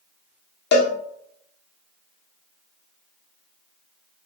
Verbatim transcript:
(no speech)